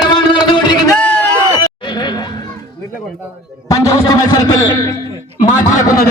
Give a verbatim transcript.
പഞ്ചഗുസ്തി മത്സരത്തിൽ മാറ്റിവെക്കുന്നത്